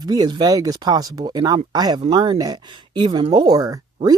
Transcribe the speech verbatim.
be as vague as possible. And I'm, I have learned that even more